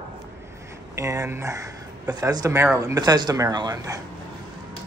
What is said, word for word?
in Bethesda, Maryland. Bethesda, Maryland.